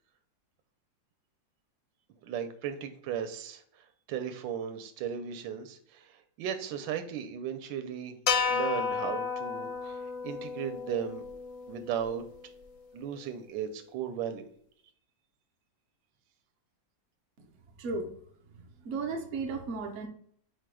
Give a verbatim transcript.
like printing press, telephones, televisions. Yet society eventually learned how to integrate them without losing its core value. True. Though the speed of modern